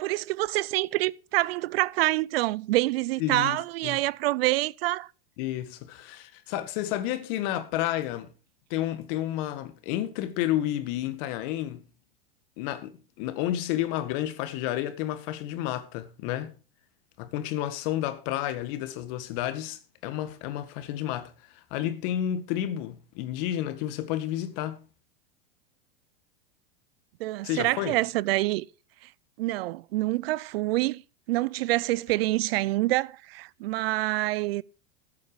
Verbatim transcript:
por isso que você sempre tá vindo para cá, então. Vem visitá-lo e Isso, aí aproveita. isso. Sa- Você sabia que na praia tem, um, tem uma. Entre Peruíbe e Itanhaém, na, na- onde seria uma grande faixa de areia, tem uma faixa de mata, né? A continuação da praia ali dessas duas cidades é uma, é uma faixa de mata. Ali tem tribo indígena que você pode visitar. Dan, Você já será que foi? essa daí. Não, nunca fui, não tive essa experiência ainda, mas